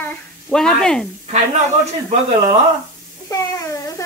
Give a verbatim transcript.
What happened? 凯纳多 cheeseburger 了咯。